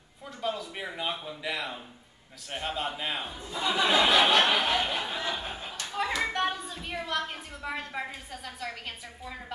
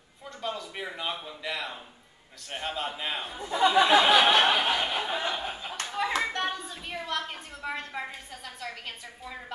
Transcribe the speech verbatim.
Four bottles of beer and knock one down. I say, how about now? four hundred bottles of beer, walk into a bar, the bartender says, I'm sorry, we can't serve four hundred